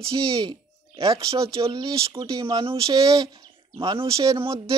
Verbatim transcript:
একশো চল্লিশ কোটি মানুষে মানুষের মধ্যে